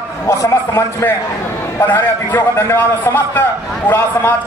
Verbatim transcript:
और समस्त मंच में पधारे अतिथियों का धन्यवाद और समस्त पूरा समाज